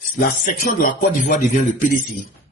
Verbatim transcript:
la section de la Côte d'Ivoire devient le P D C I.